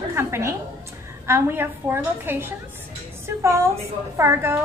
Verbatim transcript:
Company. Um, we have four locations: Sioux Falls, Fargo,